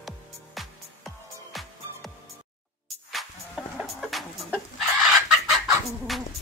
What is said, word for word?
(no speech)